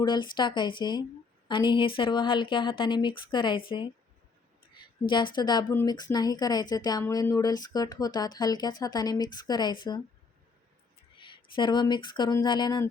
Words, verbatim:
Noodles टाकायचे आणि हे सर्व हलक्या हाताने मिक्स करायचे. जास्त दाबून मिक्स नाही करायचं, त्यामुळे नूडल्स कट होतात. हलक्याच हाताने मिक्स करायचं. सर्व मिक्स करून झाल्यानंतर